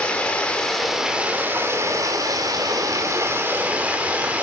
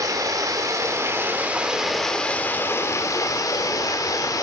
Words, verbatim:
(no speech)